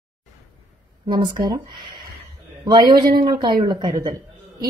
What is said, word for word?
നമസ്കാരം. വയോജനങ്ങൾക്കായുള്ള കരുതൽ. ഈ